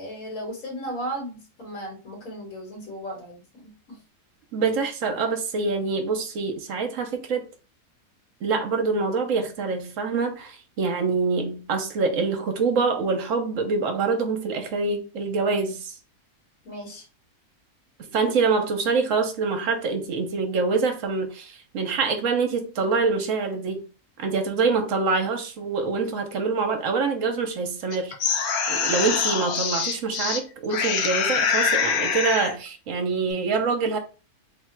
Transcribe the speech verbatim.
إيه لو سيبنا بعض، طب ما انت ممكن المتجوزين يسيبوا بعض عادي يعني. بتحصل اه، بس يعني بصي ساعتها فكرة، لا برضو الموضوع بيختلف، فاهمة؟ يعني اصل الخطوبة والحب بيبقى غرضهم في الاخر إيه؟ الجواز. ماشي. فانتي لما بتوصلي خلاص لمرحلة انتي انتي متجوزة، فمن من حقك بقى ان انتي تطلعي المشاعر دي. انتي هتفضلي ما تطلعيهاش و... وانتوا هتكملوا مع بعض، اولا الجواز مش هيستمر لو انتي ما طلعتيش مشاعرك وانتي متجوزة خلاص كده. يعني يا الراجل